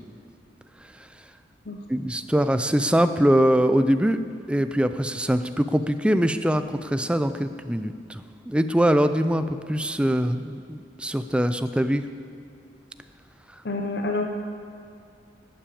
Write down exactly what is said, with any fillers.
Une histoire assez simple euh, au début, et puis après c'est c'est un petit peu compliqué, mais je te raconterai ça dans quelques minutes. Et toi, alors dis-moi un peu plus euh, sur ta, sur ta vie. Euh, alors,